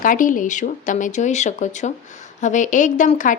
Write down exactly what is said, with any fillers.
કાઢી લઈશું. તમે જોઈ શકો છો હવે એકદમ ખાટી